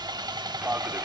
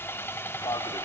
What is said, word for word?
Positive.